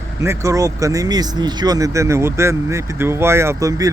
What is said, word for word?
ні коробка, ні місць, нічого, ніде не гуде, не підбиває автомобіль.